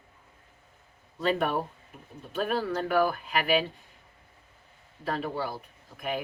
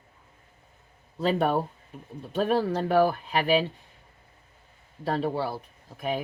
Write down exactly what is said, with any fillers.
Limbo. Oblivion, Limbo, Heaven, the Underworld. Okay?